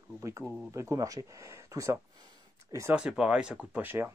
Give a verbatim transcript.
au, brico, au brico-marché, tout ça. Et ça, c'est pareil, ça coûte pas cher.